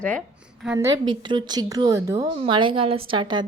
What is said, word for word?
ಅಂದರೆ ಬೀಟ್ರೂಟ್ ಚಿಗುರು ಅದು ಮಳೆಗಾಲ ಸ್ಟಾರ್ಟ್ ಆದ